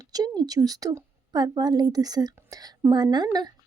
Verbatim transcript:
చున్ని చూస్తూ, పర్వాలేదు సార్, మా నాన్న